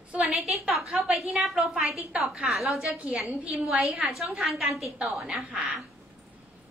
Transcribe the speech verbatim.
ส่วนใน ติ๊กต็อก เข้าไปที่หน้าโปรไฟล์ ติ๊กต็อก ค่ะเราจะเขียนพิมพ์ไว้ค่ะช่องทางการติดต่อนะคะ